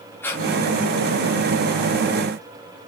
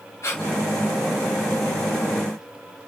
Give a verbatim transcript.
(no speech)